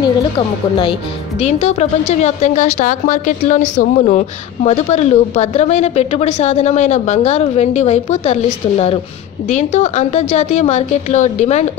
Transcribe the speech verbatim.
నీడలు కమ్ముకున్నాయి. దీంతో ప్రపంచవ్యాప్తంగా స్టాక్ మార్కెట్లోని సొమ్మును మదుపరులు భద్రమైన పెట్టుబడి సాధనమైన బంగారు, వెండి వైపు తరలిస్తున్నారు. దీంతో అంతర్జాతీయ మార్కెట్లో డిమాండ్